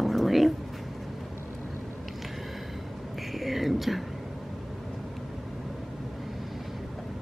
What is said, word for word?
Normally. And